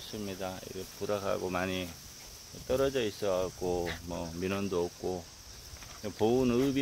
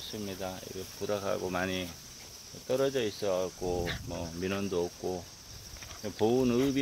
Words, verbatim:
없습니다. 이거 부닥하고 많이 떨어져 있어 갖고 뭐 민원도 없고 보훈 읍이